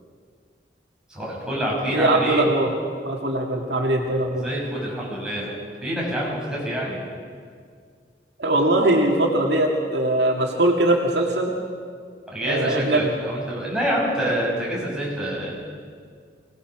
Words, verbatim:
صباح الفل، عاملين يا عامل عبد ايه؟ الاخبار صباح الفل يا حبيبي، عامل ايه؟ إنت إيه الاخبار؟ زي الفل الحمد لله. فينك يا عم مختفي يعني؟ والله الفتره ديت آه، مسحول كده في مسلسل اجازه آه، شكلك اجنبي. او انت لا يا عم، انت انت اجازه ازاي انت؟